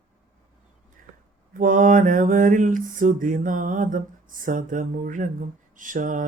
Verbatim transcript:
വാനവരിൽ സുധിനാദം സദമുഴങ്ങും ശാ